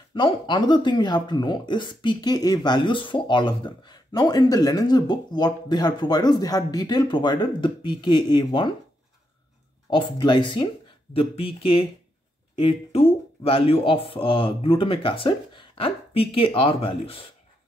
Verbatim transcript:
Now, another thing we have to know is P K A values for all of them. Now, in the Leninger book, what they had provided is they had detail provided the P K A one of glycine, the P K A two value of uh, glutamic acid, and P K R values.